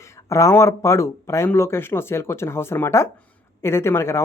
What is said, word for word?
Ramavarapadu prime లొకేషన్లో సేల్కి వచ్చిన హౌస్ అనమాట. ఏదైతే మనకి